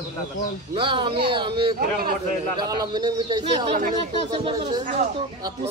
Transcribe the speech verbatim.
না আমি আমি টাকা মিনে মিটাইছি